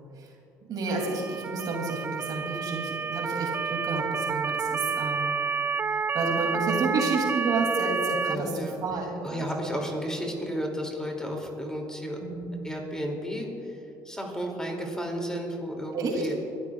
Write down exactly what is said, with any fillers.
Ne, also ich ich muss da muss ich wirklich sagen, ich habe ich echt Glück gehabt bislang, weil das ist, ähm weil du man manchmal so Geschichten hörst, ja, das ist ja Ja, ja. katastrophal. Oh ja, habe ich auch schon Geschichten gehört, dass Leute auf irgendwie Airbnb-Sachen reingefallen sind, wo irgendwie Echt?